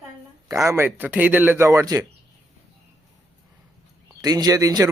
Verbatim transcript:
काय माहित, थेई दिले जवळचे तीनशे तीनशे